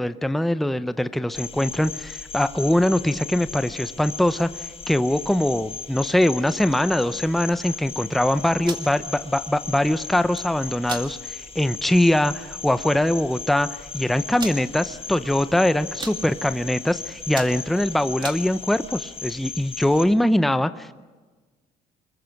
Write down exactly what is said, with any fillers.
del tema de lo, de lo del que los encuentran, ah, hubo una noticia que me pareció espantosa, que hubo como, no sé, una semana, dos semanas en que encontraban barrio, bar, ba, ba, varios carros abandonados en Chía o afuera de Bogotá, y eran camionetas Toyota, eran super camionetas, y adentro en el baúl habían cuerpos. Es- Y, y yo imaginaba